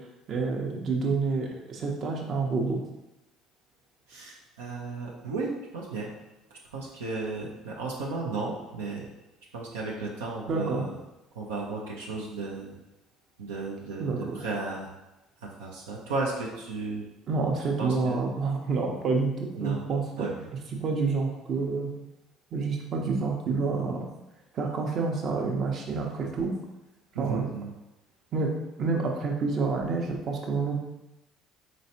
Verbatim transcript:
euh, de donner cette tâche à un robot? Euh, oui, je pense bien. Je pense que, ben, en ce moment, non, mais je pense qu'avec le temps, on D'accord, va, on va avoir quelque chose de, de, de, de d'accord. prêt à, à faire ça. Toi, est-ce que tu, Non, en tu fait, penses que... moi, non, pas du tout. Je Non? pense pas. Ok. Je suis pas du genre que, je suis pas du genre qui va faire confiance à une machine après tout. Genre, Mhm, mhm. même, même après plusieurs années, je pense que mon